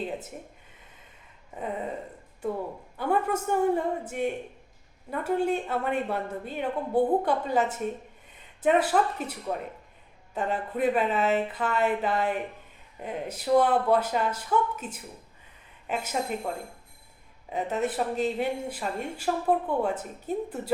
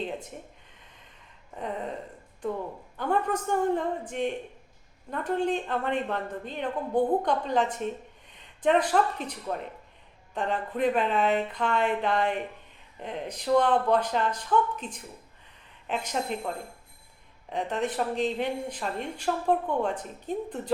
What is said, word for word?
গেছে। তো আমার প্রশ্ন হলো যে নট অনলি আমার এই বান্ধবী, এরকম বহু কাপল আছে যারা সব কিছু করে, তারা ঘুরে বেড়ায়, খায় দায়, শোয়া বসা সব কিছু একসাথে করে, তাদের সঙ্গে ইভেন শারীরিক সম্পর্কও আছে, কিন্তু